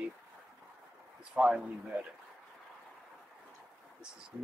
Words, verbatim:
is finally murdered. This is